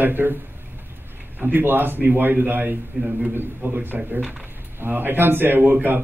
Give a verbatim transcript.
sector. And people ask me, why did I, you know, move into the public sector? Uh, I can't say I woke up